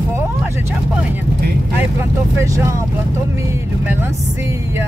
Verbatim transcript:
for, a gente apanha. Sim. Aí plantou feijão, plantou milho, melancia.